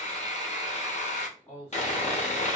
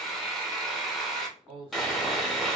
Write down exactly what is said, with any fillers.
Also,